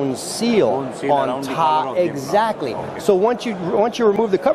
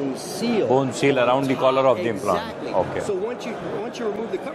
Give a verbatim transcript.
seal, seal on around top. the collar of the implant. Exactly. Okay. So once you once you remove the cover.